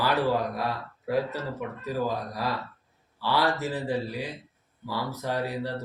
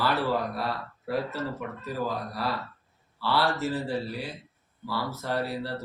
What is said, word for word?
ಮಾಡುವಾಗ ಪ್ರಯತ್ನ ಪಡ್ತಿರುವಾಗ ಆ ದಿನದಲ್ಲಿ ಮಾಂಸಾಹಾರಿಯಿಂದ